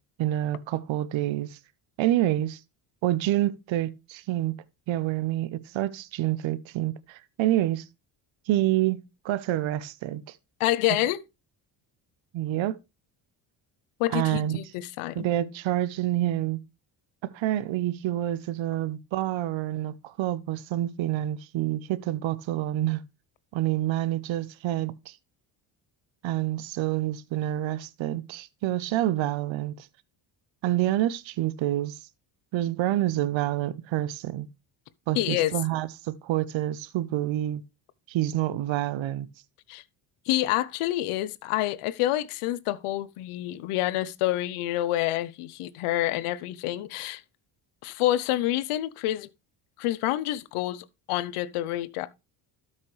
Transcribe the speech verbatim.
in a couple days. Anyways, or June thirteenth. Yeah, we're me. It starts June thirteenth. Anyways, he got arrested. Again? Yep. What did and he do this time? They're charging him. Apparently, he was at a bar or in a club or something, and he hit a bottle on on a manager's head, and so he's been arrested. He was so violent, and the honest truth is, Chris Brown is a violent person, but he, he still has supporters who believe he's not violent. He actually is. I, I feel like since the whole Rih- Rihanna story, you know, where he hit her and everything, for some reason, Chris Chris Brown just goes under the radar.